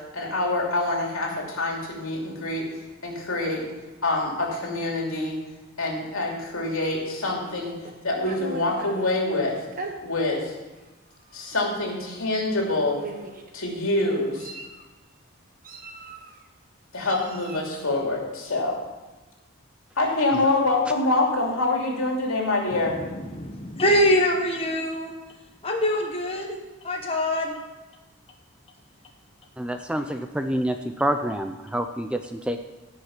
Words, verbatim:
an hour, hour and a half of time to meet and greet and create um, a community and, and create something that we can walk away with, with something tangible to use to help move us forward. So, hi Pamela, welcome, welcome. How are you doing today, my dear? Hey, how are you? I'm doing good. Hi, Todd. And that sounds like a pretty nifty program. I hope you get some take